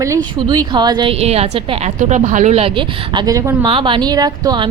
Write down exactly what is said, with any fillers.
মানে শুধুই খাওয়া যায়। এই আচারটা এতটা ভালো লাগে। আগে যখন মা বানিয়ে রাখতো আমি